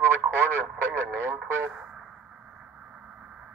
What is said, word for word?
recorder and say your name, please?